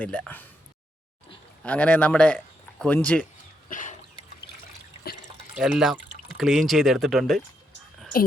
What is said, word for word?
ഇല്ല. അങ്ങനെ നമ്മുടെ കൊഞ്ച് എല്ലാം ക്ലീൻ ചെയ്തെടുത്തിട്ടുണ്ട്.